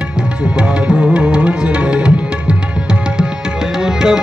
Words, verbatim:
चुबारो चले